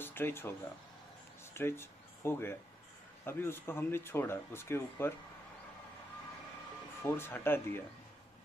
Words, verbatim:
Stretch होगा, stretch हो गया। अभी उसको हमने छोड़ा, उसके ऊपर फोर्स हटा दिया,